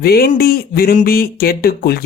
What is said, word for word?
வேண்டி விரும்பி கேட்டுக்கொள்கிறேன்.